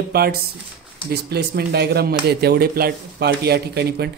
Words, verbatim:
parts displacement diagram मध्ये तेवढे plot part या ठिकाणी पण